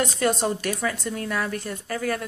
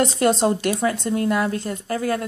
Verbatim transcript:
This feels so different to me now because every other